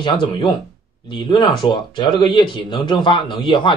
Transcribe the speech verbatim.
想怎么用？理论上说，只要这个液体能蒸发、能液化